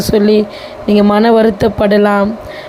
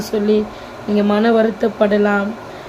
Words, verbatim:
சொல்லி நீங்கள் மன வருத்தப்படலாம்.